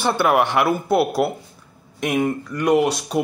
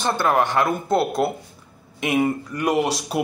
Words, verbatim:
a trabajar un poco en los